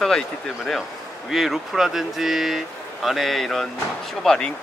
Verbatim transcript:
가 있기 때문에요. 위에 루프라든지 안에 이런 쇼바 링크